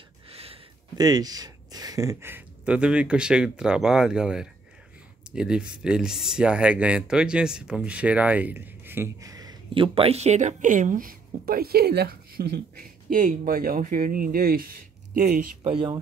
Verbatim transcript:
Deixa. Toda vez que eu chego do trabalho, galera, ele, ele se arreganha todinho assim pra me cheirar ele. E o pai cheira mesmo. O pai cheira. E aí, vai dar um cheirinho? Deixa. Deixa, pai dar um